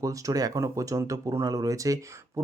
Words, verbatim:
Cold স্টোরে এখনও পর্যন্ত পুরনো আলু রয়েছে।